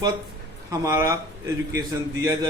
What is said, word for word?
पथ हमारा एजुकेशन दिया जाए।